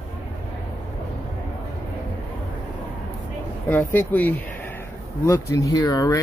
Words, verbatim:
And I think we looked in here already.